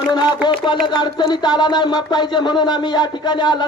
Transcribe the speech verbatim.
म्हणून हा गोपालक अडचणीत आला नाही मग पाहिजे म्हणून आम्ही या ठिकाणी आला